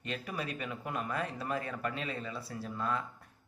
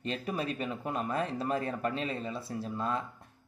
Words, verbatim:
எட்டு மதிப்பெண்ணுக்கும் நம்ம இந்த மாதிரியான பண்ணையிலைகள் எல்லாம் செஞ்சோம்னா